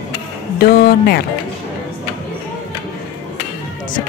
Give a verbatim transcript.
doner.